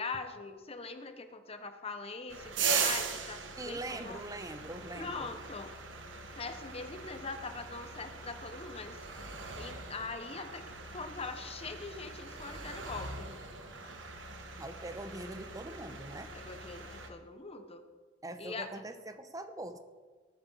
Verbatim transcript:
viagem, você lembra que aconteceu com a falência? Que Sim, lembro, lembro, lembro. Pronto. Essa mesma empresa estava dando certo para todo mundo, mas e aí até que quando estava cheio de gente, eles foram dando golpe. Aí pegou o dinheiro de todo mundo, né? Pegou o dinheiro de todo mundo. É, foi o que acontecia com o Estado Bolsa.